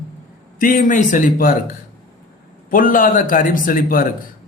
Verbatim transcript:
தீமை செழிப்பா இருக்கு, பொல்லாத காரியம் செழிப்பா இருக்கு.